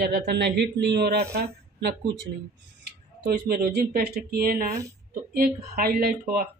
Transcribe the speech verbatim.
कर रहा था, ना हीट नहीं हो रहा था ना कुछ नहीं। तो इसमें रोजिन पेस्ट किए ना तो एक हाईलाइट हुआ